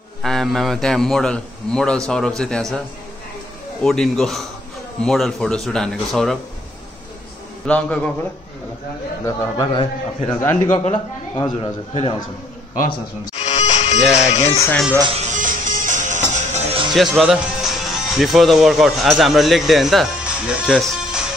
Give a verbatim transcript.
आमामा त्यहाँ model model Saurabh चाहिँ त्यहाँ छ ओडिनको मोडल फोटोसुट हानेको सौरभ ल अङ्कल गएको ल ल बाई बाई फेरि आउँछ आन्टी गएको ल हजुर हजुर फेरि आउँछ हस् हस् हुन्छ या gain साइन्ड्रा chess brother before the workout आज हाम्रो लेग डे हो नि त चेस